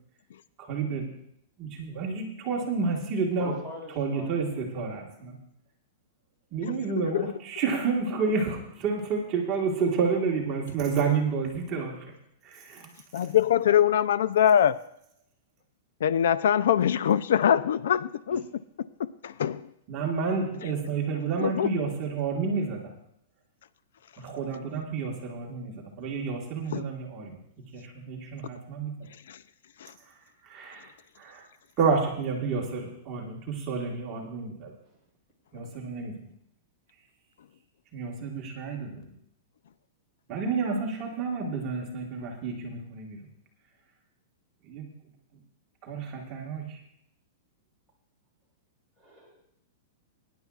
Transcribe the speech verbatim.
کاری به ولی تو اصلا مسیر نه تارگت های ستاره اصلا نمیدونم چی میکنی تو چه کار ستاره داری بس نه زمین بازی تا بعد به خاطر اونم منو زد یعنی نه تنها بهش گفتم نه من اسنایپر بودم من تو یاسر آرمین میزدم خودم بودم تو یاسر آرمین میزدم حالا یا یاسر رو میزدم یا آرمین یکیشون یکیشون حتما میزدم ببخشید میگم تو یاسر آرمین تو سالمی آرمین میزدم یاسر رو نمیزدم چون یاسر بهش رای داده ولی میگم اصلا شات نباید بزنه اسنایپر وقتی یکی رو میکنه بیرون یه کار خطرناک